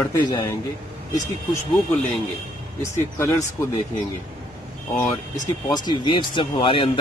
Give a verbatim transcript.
बढ़ते जाएंगे, इसकी खुशबू को लेंगे, इसके कलर्स को देखेंगे और इसकी पॉजिटिव वेव्स जब हमारे अंदर